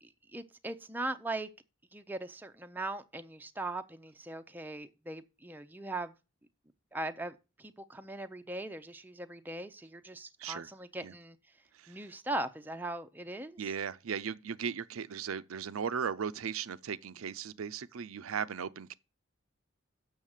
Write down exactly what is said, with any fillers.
it's it's not like you get a certain amount and you stop and you say, okay, they, you know, you have, I've, I've people come in every day. There's issues every day, so you're just Sure. constantly Yeah. getting new stuff. Is that how it is? Yeah, yeah, you you get your case. There's a there's an order, a rotation of taking cases. Basically, you have an open